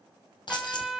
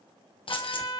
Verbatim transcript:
(no speech)